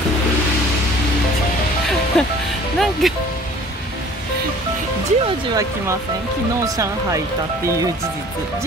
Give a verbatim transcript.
なんかじわじわきません？昨日上海いたっていう事実。